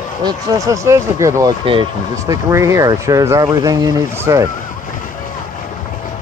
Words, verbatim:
It's, this, this is a good location. Just stick right here. It shows everything you need to see.